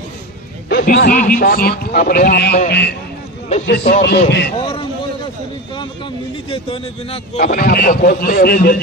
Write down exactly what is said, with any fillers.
अपने आप में निश्चित तौर पे अपने आप को खोजते हुए